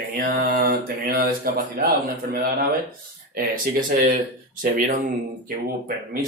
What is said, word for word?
tenía, tenía una discapacidad, una enfermedad grave, eh, sí que se, se vieron que hubo permisos